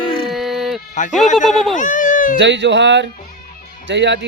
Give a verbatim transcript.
જય જોહાર, જય આદિ